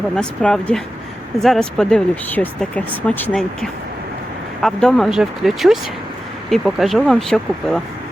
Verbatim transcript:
Бо насправді зараз подивлюсь щось таке смачненьке. А вдома вже включусь і покажу вам, що купила.